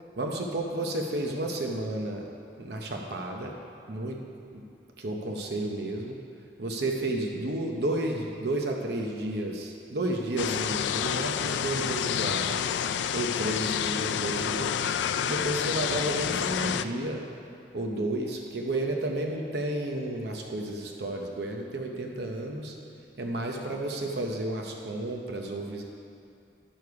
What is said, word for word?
Vamos supor que você fez uma semana na Chapada, muito, que eu aconselho mesmo. Você fez do, dois, dois a três dias, dois dias, dois dias, ou três dias, depois você vai dar um dia ou dois, porque Goiânia também não tem umas coisas históricas. Goiânia tem oitenta anos, é mais para você fazer umas compras ou